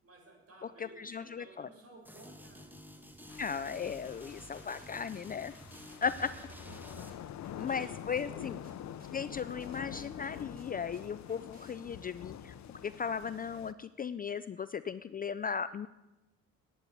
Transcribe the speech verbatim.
Porque o feijão joga fora. Ah, é, eu ia salvar a carne, né. Mas foi assim, gente, eu não imaginaria, e o povo ria de mim, porque falava: "Não, aqui tem mesmo, você tem que ler na"